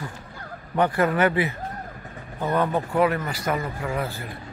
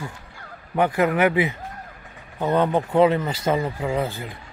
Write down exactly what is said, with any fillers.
makar ne bi ovamo kolima stalno prelazili.